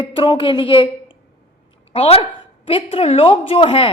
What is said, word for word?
पितरों के लिए। और पितृलोक जो है